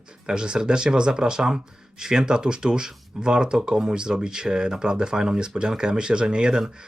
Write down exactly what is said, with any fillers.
Także serdecznie Was zapraszam. Święta tuż, tuż. Warto komuś zrobić naprawdę fajną niespodziankę. Ja myślę, że nie jeden